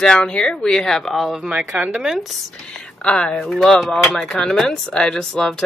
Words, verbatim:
down here we have all of my condiments. I love all of my condiments. I just love to